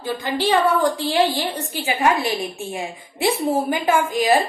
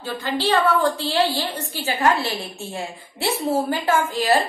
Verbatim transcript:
जो ठंडी हवा होती है ये उसकी जगह ले लेती है। This movement of air